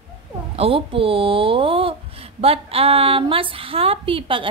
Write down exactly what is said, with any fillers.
Opo. But uh, mas happy pag